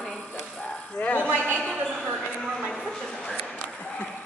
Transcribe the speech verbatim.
Does that. Yeah. Well, my ankle doesn't hurt anymore. My foot doesn't hurt anymore.